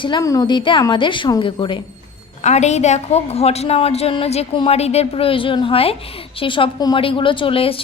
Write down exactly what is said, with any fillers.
ছিলাম নদীতে আমাদের সঙ্গে করে। আর এই দেখো ঘট নেওয়ার জন্য যে কুমারীদের প্রয়োজন হয় সেই সব কুমারীগুলো চলে এসেছে।